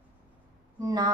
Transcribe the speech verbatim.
Now